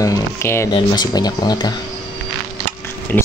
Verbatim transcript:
Oke, dan masih banyak banget ya.